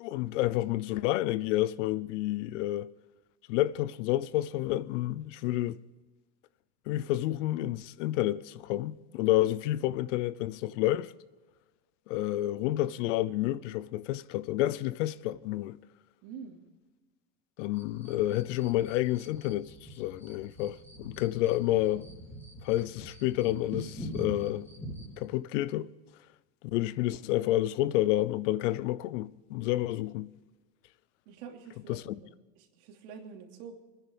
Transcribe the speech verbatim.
Und einfach mit Solarenergie erstmal irgendwie äh, so Laptops und sonst was verwenden. Ich würde irgendwie versuchen, ins Internet zu kommen oder so viel vom Internet, wenn es noch läuft, äh, runterzuladen wie möglich auf eine Festplatte und ganz viele Festplatten holen. Hm. Dann äh, hätte ich immer mein eigenes Internet sozusagen einfach und könnte da immer, falls es später dann alles äh, kaputt geht, dann würde ich mir das einfach alles runterladen und dann kann ich immer gucken und selber suchen. Ich glaube, ich Ich würde glaube, das wäre. vielleicht, ich, ich würd vielleicht noch in den Zoo.